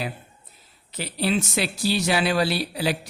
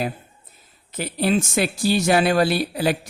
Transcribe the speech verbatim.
कि इनसे की जाने वाली इलेक्ट्रिक